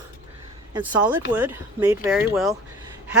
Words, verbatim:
and solid wood, made very well.